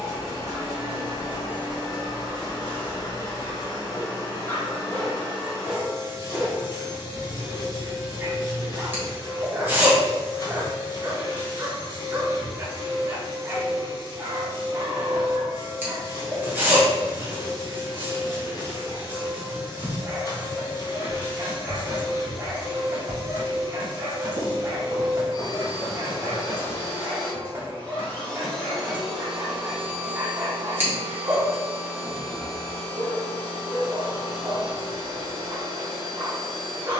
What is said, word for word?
(no speech)